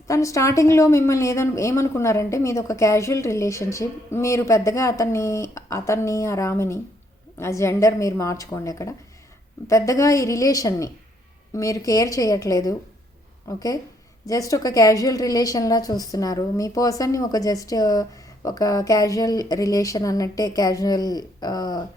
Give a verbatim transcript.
తను స్టార్టింగ్లో మిమ్మల్ని ఏదను ఏమనుకున్నారంటే మీది ఒక క్యాజువల్ రిలేషన్షిప్, మీరు పెద్దగా అతన్ని అతన్ని ఆ రామని ఆ జెండర్ మీరు మార్చుకోండి, అక్కడ పెద్దగా ఈ రిలేషన్ని మీరు కేర్ చేయట్లేదు. ఓకే, జస్ట్ ఒక క్యాజువల్ రిలేషన్లా చూస్తున్నారు. మీ పర్సన్ని ఒక జస్ట్ ఒక క్యాజువల్ రిలేషన్ అన్నట్టే, క్యాజువల్